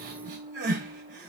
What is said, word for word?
(no speech)